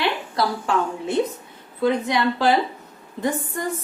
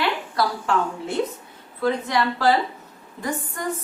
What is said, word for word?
and compound leaves. For example, this is